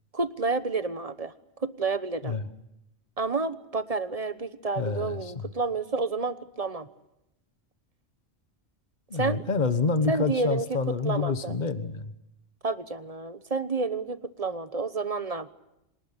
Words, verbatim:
Kutlayabilirim abi. Kutlayabilirim. Evet. Ama bakarım, eğer bir daha doğum Ee, günümü işte, kutlamıyorsa o zaman kutlamam. evet, Sen? en azından Sen birkaç diyelim şans ki tanırım kutlamadı. diyorsun değil mi yani? Tabii canım. Sen diyelim ki kutlamadı. O zaman ne yap?